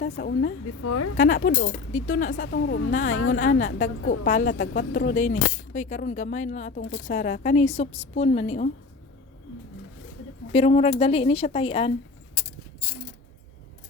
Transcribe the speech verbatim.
ta sa una. Before? Kana po do. Dito na sa atong room na ingon ana dagko pala tag kwatro day ni. Hoy karon gamay na lang atong kutsara. Kani soup spoon man ni oh. Pero murag dali ni siya tayan.